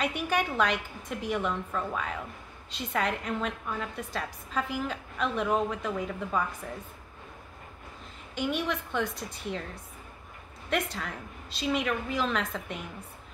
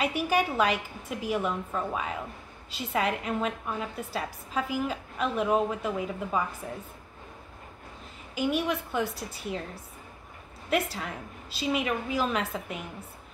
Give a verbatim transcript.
I think I'd like to be alone for a while, she said, and went on up the steps, puffing a little with the weight of the boxes. Amy was close to tears. This time, she made a real mess of things.